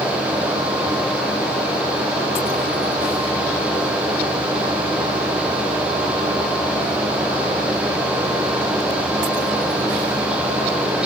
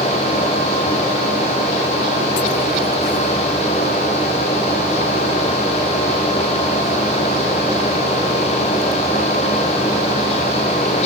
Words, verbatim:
(no speech)